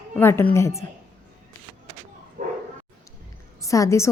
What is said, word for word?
वाटून घ्यायचं. साधी